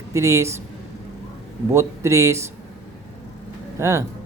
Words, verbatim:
একত্রিশ, বত্রিশ, হ্যাঁ